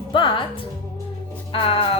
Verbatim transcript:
but uh,